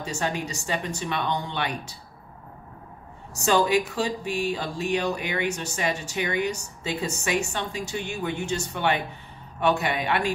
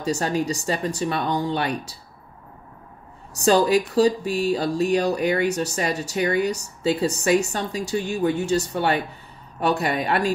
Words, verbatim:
this. I need to step into my own light. So it could be a Leo, Aries, or Sagittarius. They could say something to you where you just feel like, okay, I need